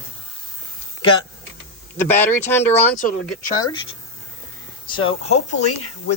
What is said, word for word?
Got the battery tender on so it'll get charged. So hopefully with